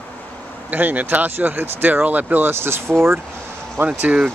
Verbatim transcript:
Hey Natasha, it's Daryl at Bill Estes Ford. Wanted to